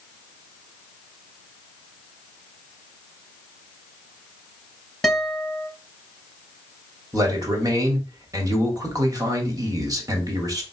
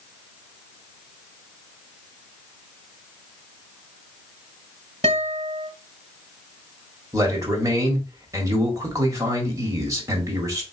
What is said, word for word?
Let it remain, and you will quickly find ease and be restored.